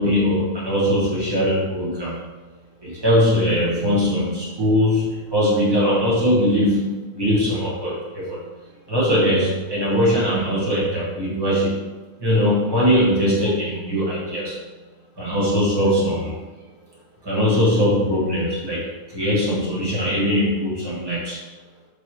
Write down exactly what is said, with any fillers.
and also social program. It helps uh, fund some schools, hospital, and also believe believe some effort. effort. And also there's innovation and also entrepreneurship. You know, money invested in new ideas can also solve some can also solve problems like create some solution and even improve some lives.